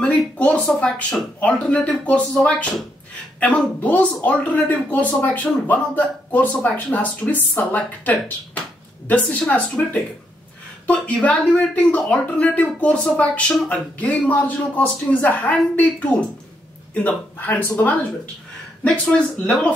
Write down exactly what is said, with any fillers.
many courses of action, alternative courses of action. Among those alternative course of action, one of the course of action has to be selected. Decision has to be taken. So evaluating the alternative course of action, again marginal costing is a handy tool in the hands of the management. Next one is level of